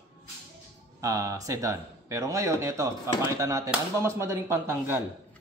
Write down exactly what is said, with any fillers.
uh, sedan. Pero ngayon, ito, papakita natin. Ano ba mas madaling pantanggal?